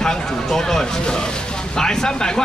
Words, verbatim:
汤煮粥都很适合。来三百块。